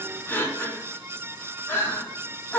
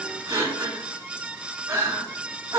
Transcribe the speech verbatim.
(no speech)